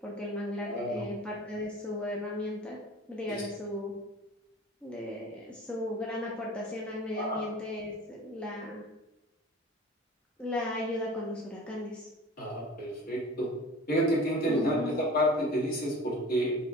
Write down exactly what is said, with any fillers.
porque el manglar, eh, Claro. parte de su herramienta, diga, de Es su de su gran aportación al medio Ajá. ambiente es la la ayuda con los huracanes. Ah, perfecto. Fíjate qué interesante Ujú. esa parte que dices, porque